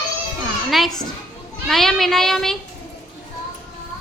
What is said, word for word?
next నయమి నయమి